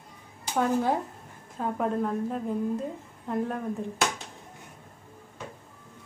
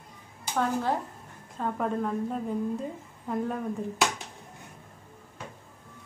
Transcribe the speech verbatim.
பாருங்கள், சாப்பாடு நல்லா வெந்து நல்லா வந்திருக்கு.